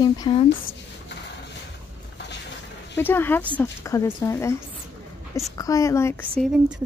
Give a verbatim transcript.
fifteen pounds. We don't have soft colours like this. It's quite like soothing to